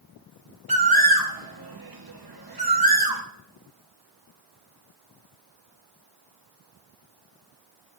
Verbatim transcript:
(no speech)